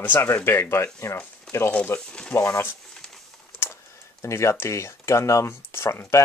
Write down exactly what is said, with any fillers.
It's not very big, but, you know, it'll hold it well enough. Then you've got the Gundam front and back.